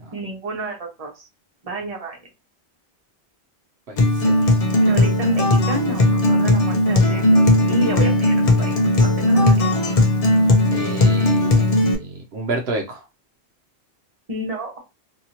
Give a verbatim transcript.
Ninguno de los dos. Vaya, vaya. ¿Cuál es el? El origen mexicano, autor de la muerte de Shakespeare. Y le voy a pedir a su país. No tengo la eh, Humberto Eco. No.